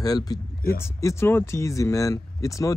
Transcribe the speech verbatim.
help it. Yeah. It's it's not easy, man. It's not